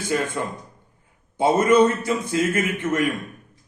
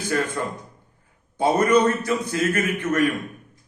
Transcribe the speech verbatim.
ശേഷം പൗരോഹിത്യം സ്വീകരിക്കുകയും